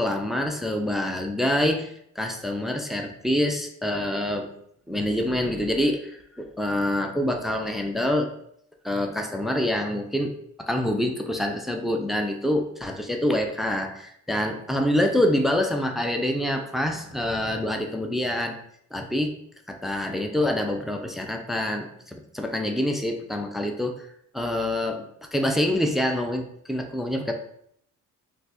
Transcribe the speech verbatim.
lamar sebagai customer service uh, manajemen gitu. Jadi uh, aku bakal ngehandle uh, customer yang mungkin akan hobi ke perusahaan tersebut, dan itu statusnya tuh W F H. Dan alhamdulillah itu dibalas sama H R D-nya pas uh, dua hari kemudian. Tapi kata H R D itu ada beberapa persyaratan. Seperti nanya gini sih, pertama kali itu uh, pakai bahasa Inggris ya, ngomongin aku ngomongnya pakai